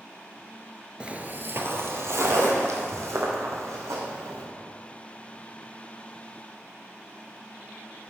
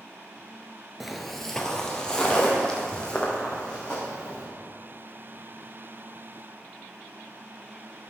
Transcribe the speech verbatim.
(no speech)